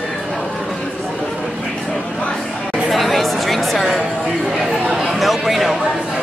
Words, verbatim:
Anyways, the drinks are no bueno.